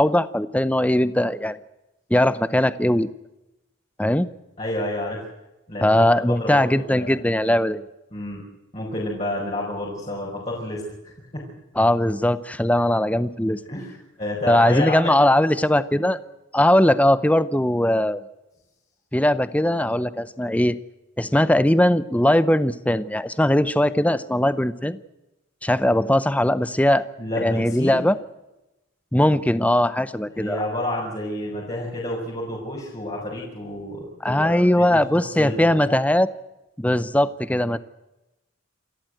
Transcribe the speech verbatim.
اوضح، فبالتالي ان هو ايه بيبدا يعني يعرف مكانك ايه ويبقى فاهم. ايوه ايوه عارف، لعبناها من فتره فممتعه برضه. جدا جدا يعني اللعبه دي. امم ممكن نبقى نلعبها برضه سوا، نحطها في الليست. اه بالظبط خليها معانا على جنب في الليست. آه، طب طب عايزين ايه نجمع عندك؟ الالعاب اللي شبه كده. اه هقول لك اه في برضو آه، في لعبه كده هقول لك اسمها ايه. اسمها تقريبا لايبرن ثين، يعني اسمها غريب شويه كده، اسمها لايبرن ثين. مش عارف قبلتها صح ولا لا، بس هي يعني هي دي لعبه. لابرسين. ممكن اه حاجه شبه كده هي اه. عباره عن زي متاهه كده، وفي برضه وحوش وعفاريت وتقدر ايوه تعيش وسط بص هي فيها السلم وبتاع. متاهات. بالظبط كده مت...